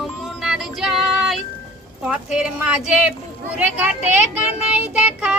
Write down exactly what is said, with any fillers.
যমুনার জল পথের মাঝে পুকুরে ঘাটে কানাই দেখা